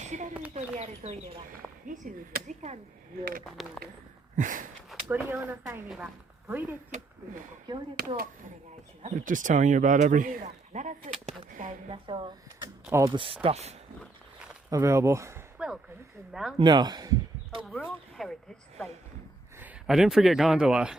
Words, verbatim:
シダルートリアルトイレはにじゅうよじかん利用可能です。ご利用の際にはトイレチップのご協力をお願いします。Just telling you about every all the stuff available. Welcome to Mount No. A World Heritage Site. I didn't forget gondola.